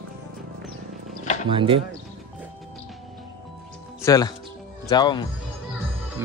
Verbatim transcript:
महादेव चला जावं मग.